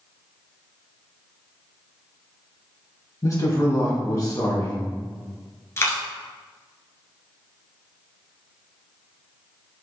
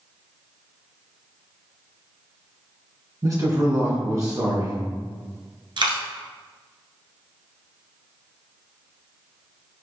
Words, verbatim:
Mister Verloc was sorry.